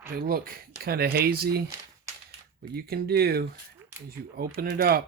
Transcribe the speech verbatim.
they look kind of hazy. What you can do is you open it up